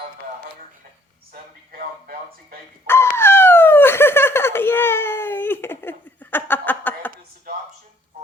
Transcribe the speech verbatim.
seventy pound bouncing baby boy. Oh! Yay! I'll grant this adoption.